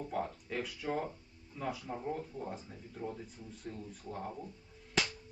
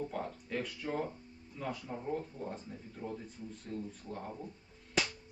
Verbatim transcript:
випадку. Якщо наш народ, власне, відродить свою силу і славу,